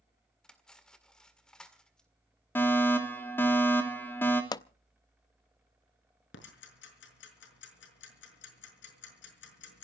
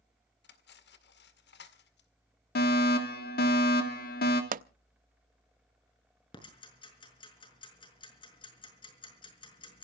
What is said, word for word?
(no speech)